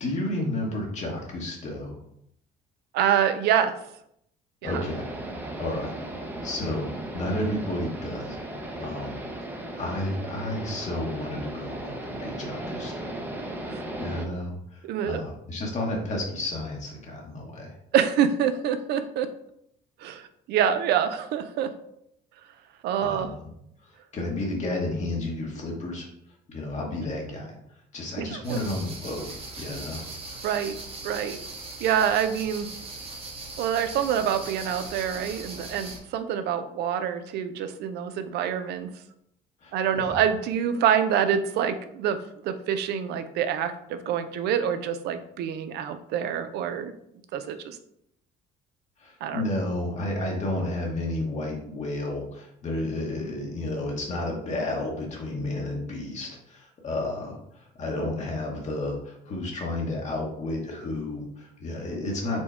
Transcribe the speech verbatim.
Do you remember Jacques Cousteau? Uh, yes. Yeah. Okay. All right. So not everybody does. Um, I I so wanted to grow up and be Jacques Cousteau. And um, uh, it's just all that pesky science that got in the way. Yeah, yeah. Oh, Um, can I be the guy that hands you your flippers? You know, I'll be that guy. Just I just want it on the boat. You know. right, right. Yeah, I mean, well, there's something about being out there, right? And and something about water too, just in those environments. I don't know. Yeah. I, do you find that it's like the the fishing, like the act of going through it, or just like being out there, or does it just I don't know. No, I, I don't have any white whale. There, you know, it's not a battle between man and beast. Uh, I don't have the who's trying to outwit who. Yeah, it- it's not